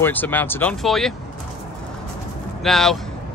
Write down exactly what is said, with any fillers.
points are mounted on for you. Now,